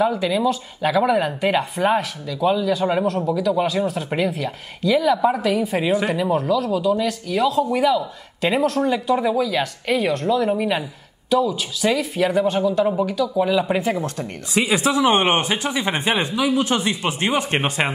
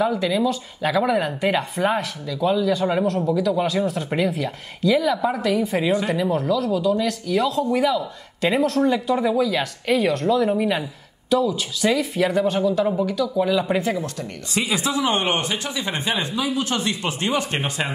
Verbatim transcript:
tenemos la cámara delantera, flash, de cual ya os hablaremos un poquito cuál ha sido nuestra experiencia. Y en la parte inferior sí. tenemos los botones y ojo, cuidado, tenemos un lector de huellas, ellos lo denominan Touch Safe, y ahora te vamos a contar un poquito cuál es la experiencia que hemos tenido. Sí, esto es uno de los hechos diferenciales. No hay muchos dispositivos que no sean